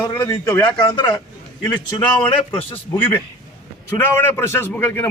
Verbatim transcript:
ಹೊರಗಡೆ ನಿಂತೇವೆ. ಯಾಕಂದ್ರೆ ಇಲ್ಲಿ ಚುನಾವಣೆ ಪ್ರೊಸೆಸ್ ಮುಗಿಬೇಕು. ಚುನಾವಣೆ ಪ್ರೊಸೆಸ್ ಮುಗಿಯೋಕ್ಕಿಂತ